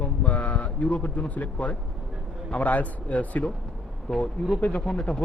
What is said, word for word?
ইউরোপের জন্য সিলেক্ট করে। আমার আইএলটিএস ছিল, তো ইউরোপে যখন এটা